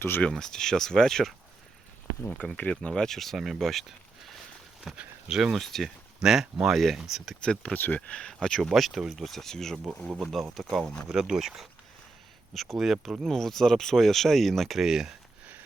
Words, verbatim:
живності. Зараз вечір, ну конкретно вечір, самі бачите. Так, живності немає, інсектицид працює. А що, бачите, ось доця свіжа лобода, отака вона в рядочках. Коли я, ну от зараз псоя ще її накриє,